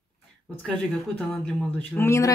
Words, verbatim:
Вот скажи, какой талантливый молодой человек. Мне нравится.